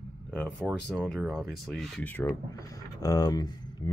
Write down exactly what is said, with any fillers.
Uh, four cylinder, obviously two stroke. Um,